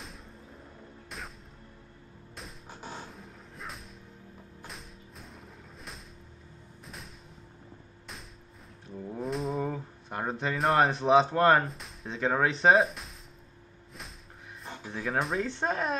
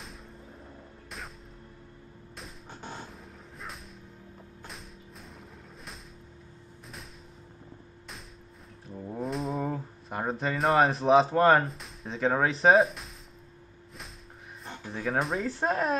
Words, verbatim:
Ooh, it's one thirty-nine. It's the last one. Is it gonna reset? Is it gonna reset?